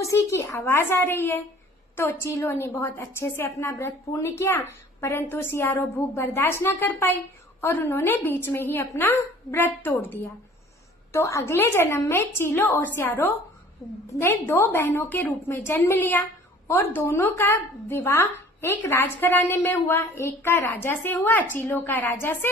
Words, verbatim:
उसी की आवाज आ रही है। तो चीलों ने बहुत अच्छे से अपना व्रत पूर्ण किया, परंतु सियारो भूख बर्दाश्त न कर पाई और उन्होंने बीच में ही अपना व्रत तोड़ दिया। तो अगले जन्म में चीलो और सियारो ने दो बहनों के रूप में जन्म लिया और दोनों का विवाह एक राजघराने में हुआ। एक का राजा से हुआ, चीलो का राजा से